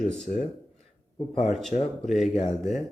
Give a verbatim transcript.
Şurası. Bu parça buraya geldi.